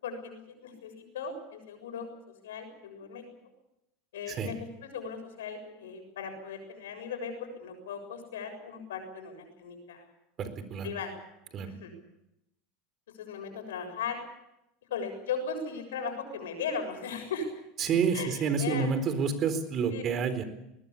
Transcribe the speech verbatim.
porque dije: "Necesito el seguro social que vivo en México, eh, Sí. necesito el seguro social, eh, para poder tener a mi bebé, porque no puedo costear un parto en una clínica Particular, privada". claro. Ujú. Entonces, me meto a trabajar. Híjole, yo conseguí el trabajo que me dieron, o sea. Sí, sí, sí, en esos Era momentos buscas lo que sí. haya.